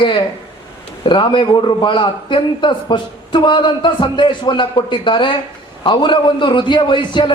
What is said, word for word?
ರಾಮೇಗೌಡರು ಬಹಳ ಅತ್ಯಂತ ಸ್ಪಷ್ಟವಾದಂತ ಸಂದೇಶವನ್ನ ಕೊಟ್ಟಿದ್ದಾರೆ. ಅವರ ಒಂದು ಹೃದಯ ವೈಶಾಲ್ಯ